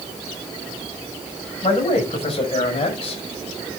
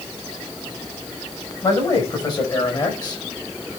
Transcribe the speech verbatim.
By the way, Professor Aronnax,